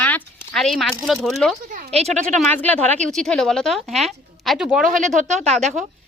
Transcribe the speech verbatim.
মাছ আর এই মাছগুলো ধরলো। এই ছোট ছোট মাছগুলো ধরা কি উচিত হলো বলো তো? হ্যাঁ, আর একটু বড় হলে ধরতো। তাও দেখো